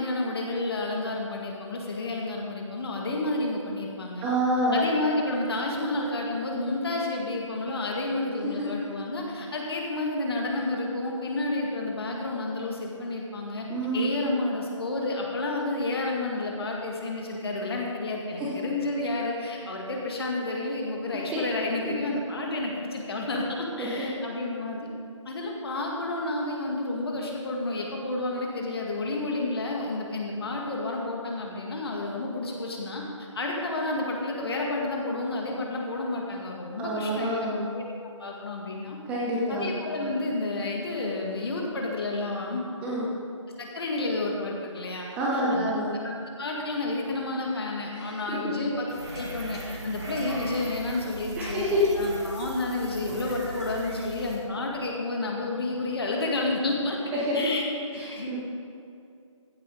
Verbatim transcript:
மாதிரியான உடைகள் அலங்காரம் பண்ணியிருப்பாங்களோ, சிகை அலங்காரம் பண்ணியிருப்பாங்களோ, அதே மாதிரி இவங்க பண்ணியிருப்பாங்க. ஆ. அதே மாதிரி இப்ப நம்ம தாஜ்மஹால் காட்டும்போது மும்தாஜ் எப்படி இருப்பாங்களோ, அதே மாதிரி இவங்கள காட்டுவாங்க. அதுக்கேத்த மாரி இந்த நடனம் இருக்கும். பின்னாடி இருக்கிற அந்த பேக்கிரவுண்ட் அந்த அளவு செட் பண்ணியிருப்பாங்க. ம். ஏ.ஆர். ரஹ்மானோட ஸ்கோர் அப்பலாம் வந்து ஏ.ஆர். ரஹ்மான் இதுல பாட்டு இசையமைச்சிருக்காரு. இதெல்லாம் எனக்கு தெரியாது. எனக்கு தெரிஞ்சது யாரு? அவர் பேர் பிரசாந்த் தெரியும். இவங்க பேர் ஐஸ்வர்யா ராய்ன்னு தெரியும். அந்த பாட்டு எனக்கு பிடிச்சிருக்கு அவ்வளோதான். அப்படின்ற மாதிரி. அதெல்லாம் பார்க்கணும்னாவே வந்து ரொம்ப கஷ்டப்படணும். எப்ப போடுவாங்கன்னே தெரியாது. ஒலி ஒளில இந்த இந்த பாட்டு ஒரு வாரம் போட்டாங்க அப்படின்னா, அது ரொம்ப புடிச்சு போச்சுன்னா, அடுத்த வாரம் அந்த படத்துல இருக்க வேற பாட்டு தான் போடுவாங்க. அதே பாட்டுலாம் போட மாட்டாங்க. ரொம்ப ஆ. கஷ்டம் எல்லாம் பார்க்கணும் அப்படின்னா. கண்டிப்பா. அதே போல வந்து இந்த இது யூத் படத்துலலாம் ம். சக்கரை நிலவே ஒரு பாட்டு இருக்கு இல்லையா? ஆமாங்க, அந்த ஆமாங்க. அந்த பாட்டுக்கெல்லாம் நான் வெறித்தனமான ஃபேனு. ஆனா விஜய் பார்த்து ஃபீல் பண்ணேன். அந்த பிள்ளை ஏன் விஜய் வேணான்னு சொல்லிருச்சு. அ பாவம் தானே விஜய் இவ்ளோ வருத்தப்படாதன்னு சொல்லி அந்த பாட்டு கேட்கும்போது நான் அப்படியே உருகி உருகி அழுத காலங்கள்லாம் இருக்கு. ம்.